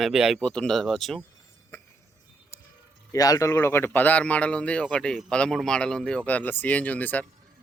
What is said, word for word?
Maybe అయిపోతుండదు కావచ్చు. ఈ ఆల్టోలు కూడా ఒకటి పదహారు మోడల్ ఉంది, ఒకటి పదమూడు మోడల్ ఉంది, ఒక దాంట్లో సిఎన్జి ఉంది సార్.